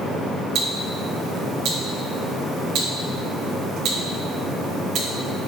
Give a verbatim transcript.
(no speech)